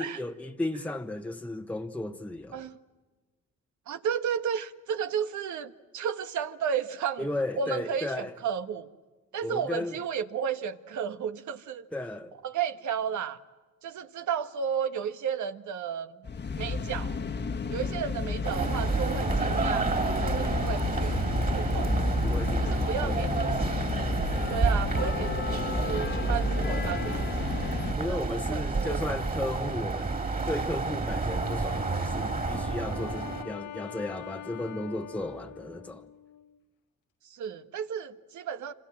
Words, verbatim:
有一定上的就是工作自由。嗯啊，对对对，这个就是就是相对上，因为我们可以选客户，但是我们几乎也不会选客户，就是我们可以挑啦，就是知道说有一些人的美角，有一些人的美角的话就会尽量就是不会去触碰，就是不要给自己，对啊，不会给自己就是去犯错他自己，因为我们是就算客户我们对客户感觉不爽，是必须要做这个。要要这样把这份工作做完的那种，是，但是基本上